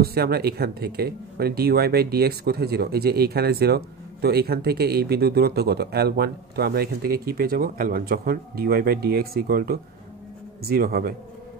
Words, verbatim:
বুঝছি আমরা এখান থেকে মানে dy বাই dx কোথায় জিরো এই যে এইখানে জিরো তো এখান থেকে এই বিন্দু দূরত্ব কত এল ওয়ান তো আমরা এখান থেকে কি পেয়ে যাব এল ওয়ান যখন dy by dx equal to zero হবে